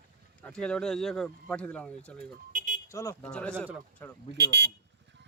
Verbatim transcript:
ঠিক আছে ওটা ইয়ে পাঠিয়ে দিলাম আমি চলো চলো চলো ভিডিও